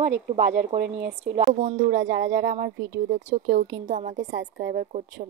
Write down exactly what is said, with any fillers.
আর একটু বাজার করে নিয়ে এসেছিলো। তো বন্ধুরা যারা যারা আমার ভিডিও দেখছো কেউ কিন্তু আমাকে সাবস্ক্রাইবার করছো